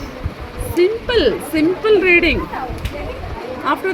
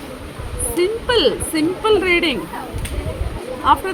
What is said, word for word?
Simple, simple reading. After